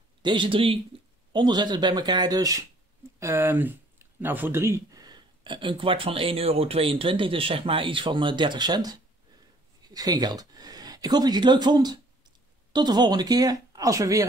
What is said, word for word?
Deze drie onderzetters bij elkaar dus. Um, nou, voor drie een kwart van één euro tweeëntwintig. Dus zeg maar iets van uh, dertig cent. Is geen geld. Ik hoop dat je het leuk vond. Tot de volgende keer. Als we weer